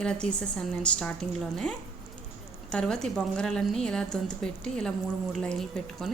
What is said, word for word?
ఇలా తీసేసాను నేను స్టార్టింగ్లోనే. తర్వాత ఈ బొంగరాలన్నీ ఇలా దొంతి పెట్టి ఇలా మూడు మూడు లైన్లు పెట్టుకొని